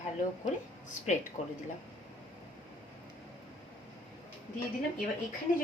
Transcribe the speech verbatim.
ভালো করে স্প্রেড করে দিলাম, দিয়ে দিলাম। এবার এখানে